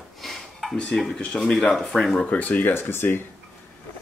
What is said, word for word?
Let me see if we can show, let me get out the frame real quick so you guys can see.